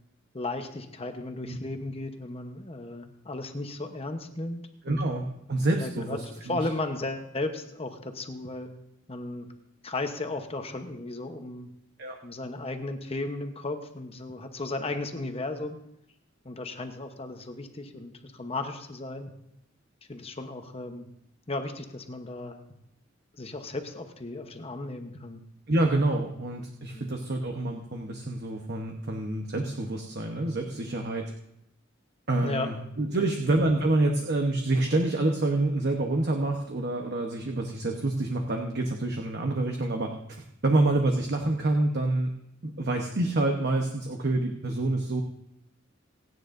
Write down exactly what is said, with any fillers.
Leichtigkeit, wie man durchs Leben geht, wenn man, äh, alles nicht so ernst nimmt. Genau. Und Da gehört selbstbewusst, finde vor allem ich. man selbst auch dazu, weil man kreist ja oft auch schon irgendwie so um um Ja. seine eigenen Themen im Kopf und so hat so sein eigenes Universum und da scheint's oft alles so wichtig und dramatisch zu sein. Ich finde es schon auch, ähm, ja, wichtig, dass man da sich auch selbst auf die auf den Arm nehmen kann. Ja, genau. Und ich finde, das zeugt auch immer von 'n bisschen so von von Selbstbewusstsein, ne, Selbstsicherheit. Ähm, Ja. natürlich, wenn man wenn man jetzt, ähm, sich ständig alle zwei Minuten selber runtermacht oder oder sich über sich selbst lustig macht, dann geht's natürlich schon in 'ne andere Richtung. Aber wenn man mal über sich lachen kann, dann weiß ich halt meistens: „Okay, die Person ist so“